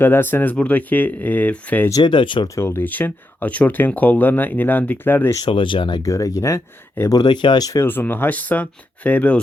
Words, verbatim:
Dikkat ederseniz buradaki e, F C de açıortay olduğu için açıortayın kollarına inilen dikler de eşit olacağına göre yine e, buradaki H F uzunluğu H ise F B uzunluğu